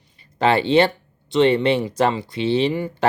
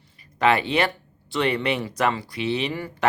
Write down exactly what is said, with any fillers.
大เอียดจ่วยเม่งจำขวีน